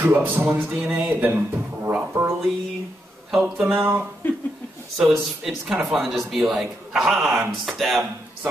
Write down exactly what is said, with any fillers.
screw up someone's D N A than properly help them out. So it's it's kind of fun to just be like, haha, I'm stabbed